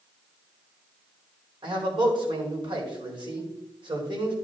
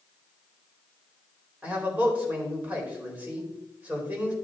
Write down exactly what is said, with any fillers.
I have a boatswain who pipes, Lipsey, so things